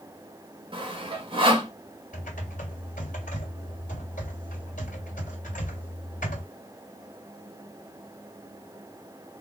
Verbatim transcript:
(no speech)